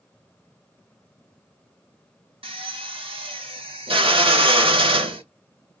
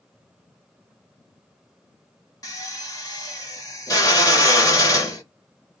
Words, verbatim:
(no speech)